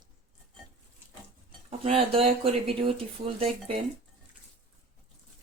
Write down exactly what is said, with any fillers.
আপনারা দয়া করে ভিডিওটি ফুল দেখবেন।